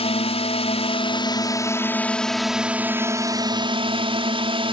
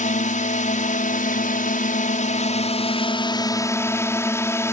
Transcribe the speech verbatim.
(no speech)